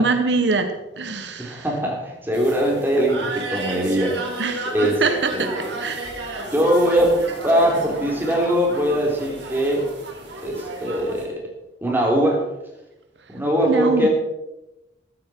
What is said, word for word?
Más vida. Seguramente hay alguien que te comería. Este, yo voy a, ah, por decir algo, voy a decir que este, una uva. Una uva, ¿por qué?